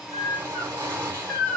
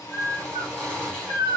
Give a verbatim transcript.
(no speech)